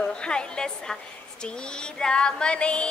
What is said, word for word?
हायलसा श्रीरामने